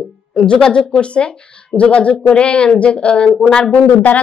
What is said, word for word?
যোগাযোগ করছে, যোগাযোগ করে যে ওনার বন্ধুর দ্বারা